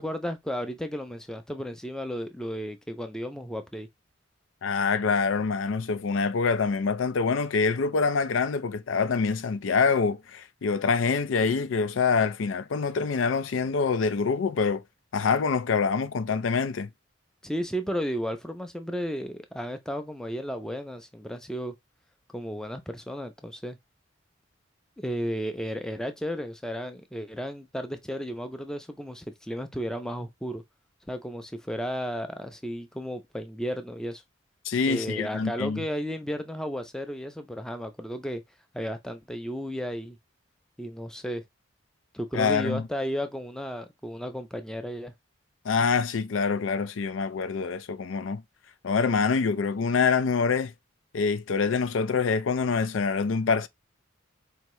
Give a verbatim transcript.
¿Recuerdas que ahorita que lo mencionaste por encima, lo de, lo de que cuando íbamos a jugar Play? Ah, claro, hermano, eso fue una época también bastante bueno, que el grupo era más grande porque estaba también Santiago y otra gente ahí que, o sea, al final pues no terminaron siendo del grupo, pero, ajá, con los que hablábamos constantemente. Sí, sí, pero de igual forma siempre han estado como ahí en la buena, siempre han sido como buenas personas, entonces eh, era, era chévere, o sea, eran, eran tardes chéveres, yo me acuerdo de eso como si el clima estuviera más oscuro, o sea, como si fuera así como para invierno y eso. Sí, sí, Que yo acá lo que también. hay de invierno es aguacero y eso, pero ajá, me acuerdo que había bastante lluvia y, y no sé, yo creo que yo Claro. hasta iba con una, con una compañera allá. Ah, sí, claro, claro, sí, yo me acuerdo de eso, cómo no. No, hermano, yo creo que una de las mejores eh, historias de nosotros es cuando nos exoneraron de un parcial.